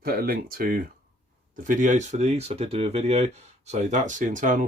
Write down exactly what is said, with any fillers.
put a link to the videos for these. I did do a video, so that's the internal